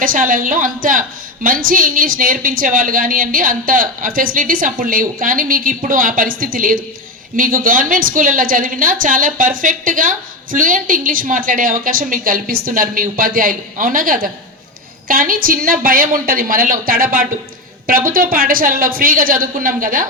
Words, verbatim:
పాఠశాలల్లో అంత మంచి ఇంగ్లీష్ నేర్పించే వాళ్ళు కానివ్వండి, అంత ఫెసిలిటీస్ అప్పుడు లేవు. కానీ మీకు ఇప్పుడు ఆ పరిస్థితి లేదు. మీకు గవర్నమెంట్ స్కూళ్ళల్లో చదివినా చాలా పర్ఫెక్ట్గా ఫ్లూయెంట్ ఇంగ్లీష్ మాట్లాడే అవకాశం మీకు కల్పిస్తున్నారు మీ ఉపాధ్యాయులు, అవునా కదా? కానీ చిన్న భయం ఉంటుంది మనలో, తడబాటు. ప్రభుత్వ పాఠశాలలో ఫ్రీగా చదువుకున్నాం కదా,